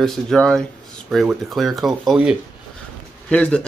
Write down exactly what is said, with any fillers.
This is dry. Spray it with the clear coat. Oh yeah. Here's the